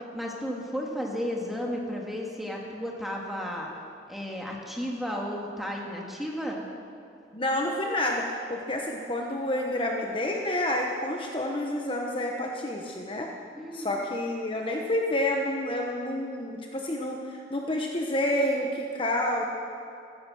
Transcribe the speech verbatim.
Mas tu foi fazer exame para ver se a tua estava é, ativa ou tá inativa? Não, não foi nada. Porque assim, quando eu engravidei, né, aí constou nos exames a hepatite, né? Só que eu nem fui ver, eu não, eu não, tipo assim, não, não pesquisei o que causa.